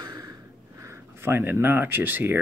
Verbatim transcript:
find the notches here.